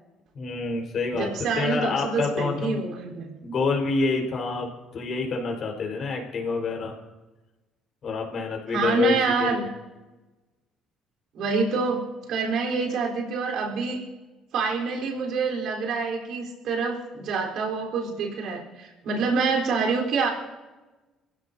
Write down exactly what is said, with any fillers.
हम्म, सही जब बात है। से तो आई हूँ यार तब से आपका बस तो बैठी मतलब हूँ घर में। गोल भी यही था, आप तो यही करना चाहते थे ना, एक्टिंग वगैरह, और आप मेहनत भी कर हाँ रहे ना हो उसी के यार, लिए। वही तो, करना ही यही चाहती थी। और अभी फाइनली मुझे लग रहा है कि इस तरफ जाता हुआ कुछ दिख रहा है। मतलब मैं चाह रही हूँ कि